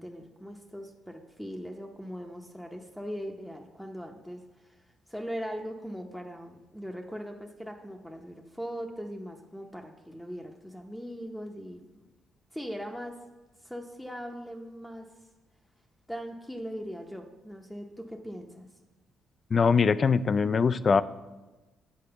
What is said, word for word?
tener como estos perfiles o como demostrar esta vida ideal cuando antes solo era algo como para, yo recuerdo pues que era como para subir fotos y más como para que lo vieran tus amigos y sí, era más sociable, más tranquilo diría yo, no sé, ¿tú qué piensas? No, mira que a mí también me gustaba